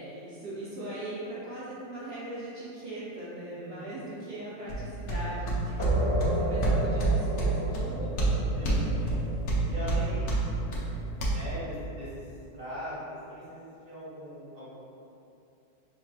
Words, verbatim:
isso isso aí entra quase numa regra de etiqueta, né, mais do que a praticidade de você vai sacudir as coisas todo E além, né, desses pratos, assim, vocês tinham algum algum